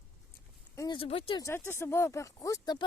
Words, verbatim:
Не забудьте взяти з собою перкус та